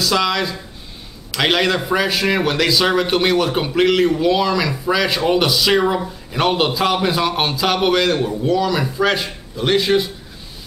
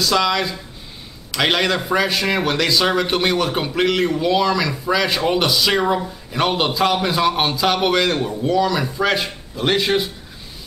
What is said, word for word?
size. I like the freshness. When they serve it to me, it was completely warm and fresh. All the syrup and all the toppings on, on top of it, they were warm and fresh, delicious.